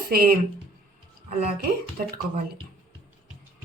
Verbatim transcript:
Same అలాగే తట్టుకోవాలి.